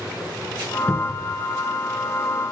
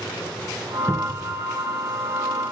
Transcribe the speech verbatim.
(no speech)